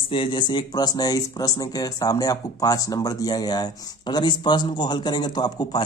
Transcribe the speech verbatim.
जैसे एक प्रश्न है, इस प्रश्न के सामने आपको पांच नंबर दिया गया है, अगर इस प्रश्न को हल करेंगे तो आपको पांच